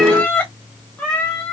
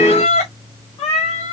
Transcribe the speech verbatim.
(no speech)